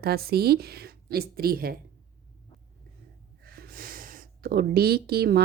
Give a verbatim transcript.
चौथा सी स्त्री है। तो डी की